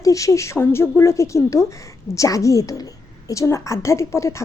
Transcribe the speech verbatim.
সেই সংযোগগুলোকে কিন্তু জাগিয়ে তোলে। এজন্য আধ্যাত্মিক পথে